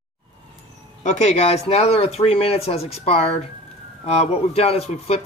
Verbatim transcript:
Okay guys, now that our three minutes has expired, uh, what we've done is we've flipped